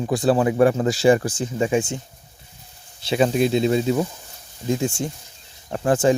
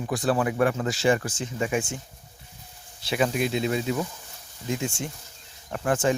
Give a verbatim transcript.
করছিলাম অনেকবার আপনাদের শেয়ার করছি, দেখাইছি, সেখান থেকেই ডেলিভারি দিব দিতেছি। আপনারা চাইলে